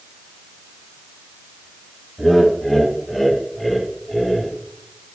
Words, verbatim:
(no speech)